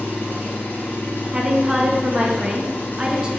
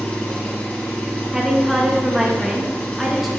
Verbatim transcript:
Having caught it from my friend, I reached